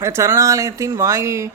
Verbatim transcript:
ചരണാലയத்தின் வாயில்